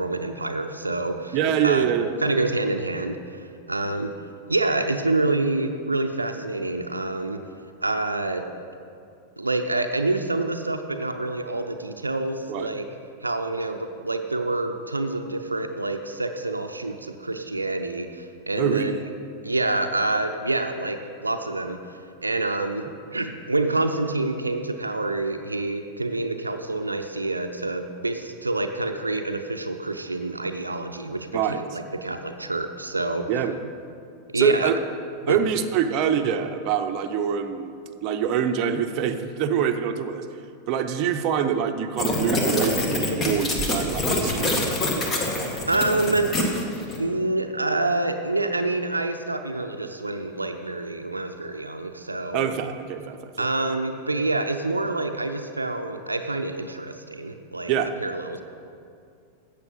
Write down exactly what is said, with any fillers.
Roman Empire, so, Yeah, yeah, yeah, um, yeah. kinda goes hand in hand. Um, yeah, it's been really, really fascinating, um, uh, like, I I knew some of the stuff, but not really all the details, Right. like, how, you know like, there were tons of different, like, sects and offshoots of Christianity, Oh, and really? then yeah, uh, yeah, like, lots of them, and, um, when Constantine came to power, he convened the Council of Nicaea to base to, like, kinda create an official Christian ideology, which became, Right. like, the Catholic Church, so Yeah, man. So, uh, yeah. I remember you spoke earlier about, like, your, um, like, your own journey with faith. I don't know if you want to talk about this, but, like, did you find that, like, you kind of moved away from more to learn about other stuff? Uh, n uh, yeah, I mean, I stopped being religious when, like, very when I was very young, so, Oh, fair. Okay, fair, fair, fair. um, but yeah, it's more like I just found I find it interesting, like, Yeah. very relatable.